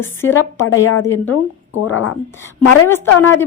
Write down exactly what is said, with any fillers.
சிறப்படையாது என்றும் கூறலாம். மறைவு ஸ்தானாதிபதி